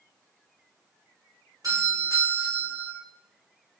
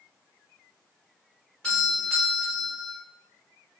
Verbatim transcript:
(no speech)